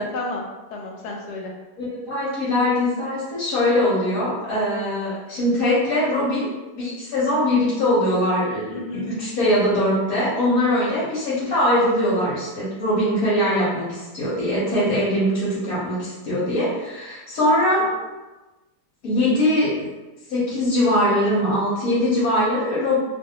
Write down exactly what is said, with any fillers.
Tamam, tamam sen söyle. Belki ileride izlersin. Şöyle oluyor. Eee, şimdi Ted'le Robin bir iki sezon birlikte oluyorlar. Üçte ya da dörtte. Onlar öyle bir şekilde ayrılıyorlar işte. Robin kariyer yapmak istiyor diye. Ted evlenip çocuk yapmak istiyor diye. Sonra yedi sekiz civarları mı, altı yedi civarları